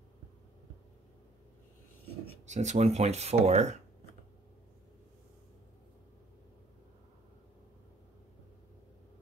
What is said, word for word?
So that's one point four.